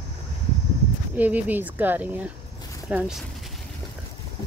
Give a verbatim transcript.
ये भी बीज का आ रही हैं फ्रेंड्स।